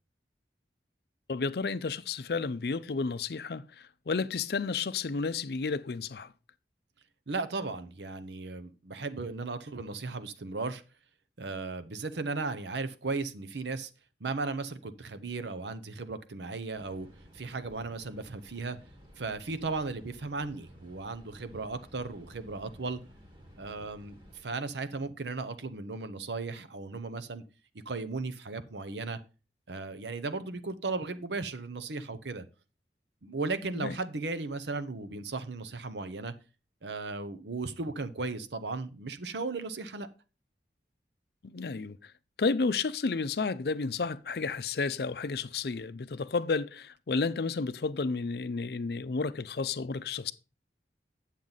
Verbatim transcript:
طب يا ترى أنت شخص فعلًا بيطلب النصيحة والّا بتستنى الشخص المناسب ييجي لك وينصحك؟ لأ طبعًا، يعني باحب إن أنا أطلب النصيحة باستمرار، آآ بالذات إن أنا يعني عارف كويس إن في ناس مهما أنا مثلًا كنت خبير أو عندي خبرة اجتماعية أو في حاجة معينة مثلًا بافهم فيها، ففي طبعًا اللي بيفهم عني وعنده خبرة أكتر وخبرة أطول، آمم فأنا ساعتها ممكن إن أنا أطلب منهم النصايح أو إن هم مثلًا يقيّموني في حاجات معينة، آآ يعني ده برضه بيكون طلب غير مباشر للنصيحة وكده. ولكن لو حد جالي مثلًا وبينصحني نصيحة معيّنة آآ، وأسلوبه كان كويس طبعًا، مش مش هاقول للنصيحة لأ. أيوه. طيب لو الشخص اللي بينصحك ده بينصحك بحاجة حساسة أو حاجة شخصية، بتتقبّل والّا أنت مثلًا بتفضّل من إن إن أمورك الخاصة وأمورك الشخصية